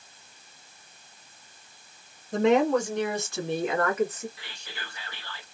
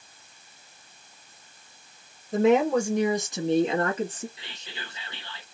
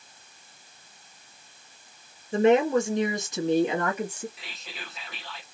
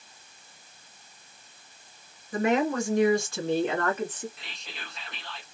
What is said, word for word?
The man was nearest to me, and I could see